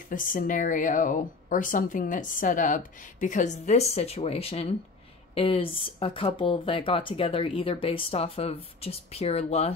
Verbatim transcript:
the scenario or something that's set up, because this situation is a couple that got together either based off of just pure lust